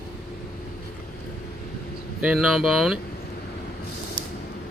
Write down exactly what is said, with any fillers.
VIN number on it.